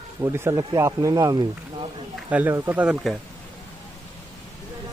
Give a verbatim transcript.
পরিচালক কি আপনি না আমি? তাহলে ওর কথা কোন কে?